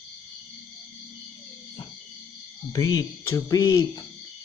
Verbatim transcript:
Beat to beat.